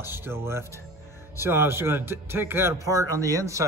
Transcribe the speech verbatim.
Still left. So I was going to take that apart on the inside.